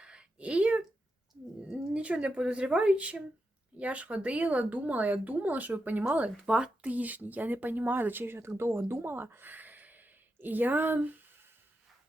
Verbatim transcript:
І, нічого не подозріваючи, я ж ходила, думала, я думала, що ви розуміли, два тижні. Я не розумію, зачем я так довго думала. І я